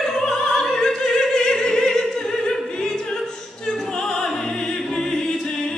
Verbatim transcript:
(no speech)